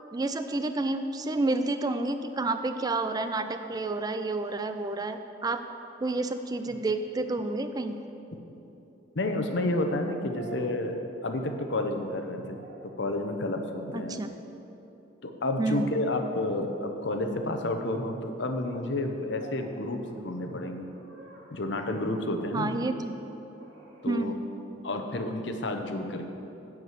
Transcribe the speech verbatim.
ये सब चीज़ें कहीं से मिलती तो होंगी कि कहाँ पे क्या हो रहा है, नाटक प्ले हो रहा है, ये हो रहा है, वो हो रहा है। आप तो ये सब चीज़ें देखते तो होंगे कहीं? नहीं, उसमें ये होता है ना कि जैसे अभी तक तो कॉलेज में कर रहे थे, तो कॉलेज में क्लब्स होते हैं। अच्छा। तो अब चूंकि हुँ। आप अब कॉलेज से पास आउट हो हो, तो अब मुझे ऐसे ग्रुप्स ढूंढने पड़ेंगे, जो नाटक ग्रुप्स होते हैं हाँ, ना। ये तो तो हुँ। और फिर उनके साथ जुड़ कर